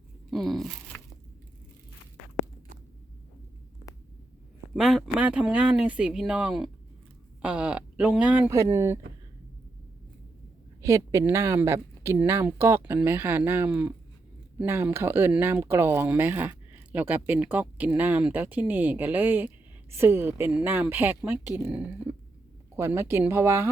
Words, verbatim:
มามาทำงานในสี่พี่น้องเอ่อโรงงานเพิ่นเฮ็ดเป็นน้ำแบบกินน้ำก๊อกกันไหมคะน้ำน้ำเขาเอิ้นน้ำกรองไหมคะแล้วก็เป็นก๊อกกินน้ำแต่ที่นี่ก็เลยซื้อเป็นน้ำแพ็คมากินควรมากินเพราะว่า